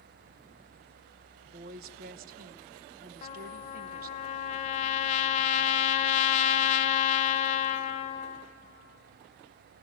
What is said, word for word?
Boy's breast heaved, and his dirty fingers.